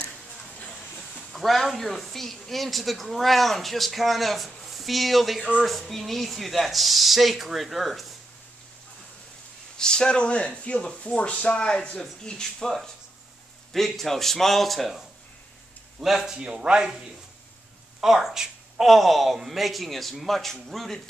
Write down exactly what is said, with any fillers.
Ground your feet into the ground. Just kind of feel the earth beneath you, that sacred earth. Settle in. Feel the four sides of each foot. Big toe, small toe. Left heel, right heel. Arch. All making as much rooted